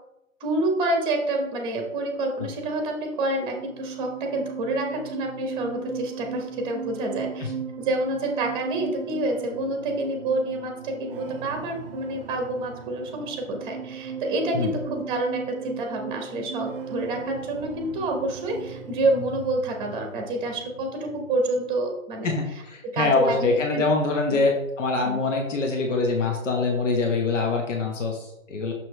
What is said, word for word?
শুরু করার যে একটা মানে পরিকল্পনা সেটা হয়তো আপনি করেন না। কিন্তু শখটাকে ধরে রাখার জন্য আপনি সর্বদা চেষ্টা করেন সেটা বোঝা যায়। যেমন হচ্ছে টাকা নেই তো কি হয়েছে? বন্ধু থেকে নিবো, নিয়ে মাছটা কিনবো। তারপর আবার মানে পালবো মাছগুলো, সমস্যা কোথায়? তো এটা হুম, কিন্তু খুব দারুণ একটা চিন্তাভাবনা। আসলে শখ ধরে রাখার জন্য কিন্তু অবশ্যই দৃঢ় মনোবল থাকা দরকার। যেটা আসলে কতটুকু পর্যন্ত মানে আপনি হ্যাঁ, কাজে অবশ্যই। এখানে লাগাচ্ছেন। যেমন ধরেন যে, হুম, আমার হুম। আম্মু অনেক চিল্লাচিল্লি করে যে, "মাছ তো আনলে মরে যাবে। এগুলো আবার কেন আনছস?" এগুলো